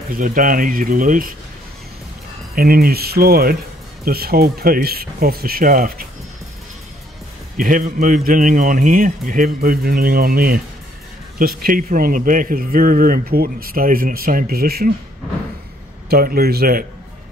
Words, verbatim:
because they're darn easy to lose. And then you slide this whole piece off the shaft. You haven't moved anything on here, you haven't moved anything on there. This keeper on the back is very, very important. It stays in its same position. Don't lose that.